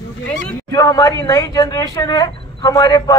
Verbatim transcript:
जो हमारी नई जनरेशन है, हमारे पास